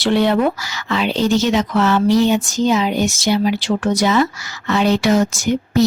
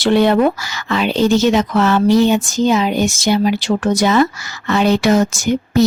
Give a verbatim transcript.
চলে যাব। আর এদিকে দেখো আমি আছি আর এসছে আমার ছোট যা, আর এটা হচ্ছে পি